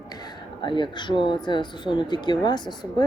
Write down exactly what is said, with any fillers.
А якщо це стосовно тільки вас особисто,